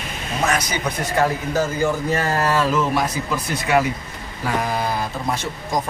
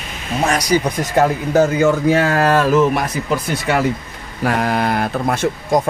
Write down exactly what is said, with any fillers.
masih bersih sekali interiornya loh, masih bersih sekali. Nah termasuk cover